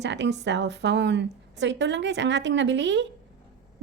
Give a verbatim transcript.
sa ating cellphone. So ito lang guys ang ating nabili